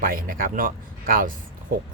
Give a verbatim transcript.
ไปนะครับเนาะเก้าหก